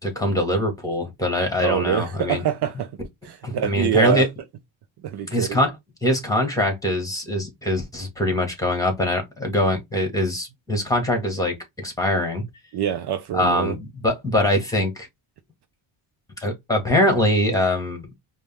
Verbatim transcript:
to come to Liverpool, but I I Oh, don't really? know. I mean, I That'd mean be uh apparently that'd be his crazy. con his contract is is is pretty much going up, and I going is his contract is like expiring. Yeah, up for renewal. Um, but but I think uh, apparently um